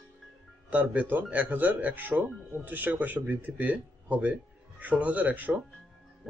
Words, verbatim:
তার বেতন এক হাজার একশো উনত্রিশ টাকা পয়সা বৃদ্ধি পেয়ে হবে ষোলো হাজার একশো